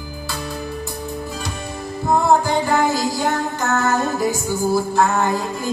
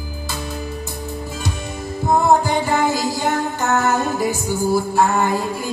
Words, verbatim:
พ่อได้ได้ย่างกายได้สูดอาย